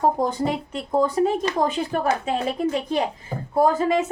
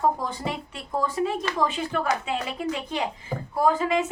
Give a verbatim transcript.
को कोसने कोसने की कोशिश तो करते हैं, लेकिन देखिए कोसने से